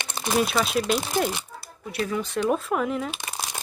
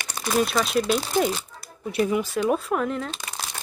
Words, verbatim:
Gente, eu achei bem feio. Podia vir um celofane, né?